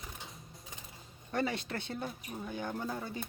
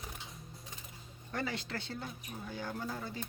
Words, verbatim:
Ay, na-stress sila. Hayaan mo na, Rudy.